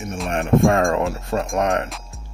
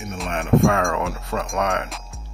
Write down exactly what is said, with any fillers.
in the line of fire on the front line.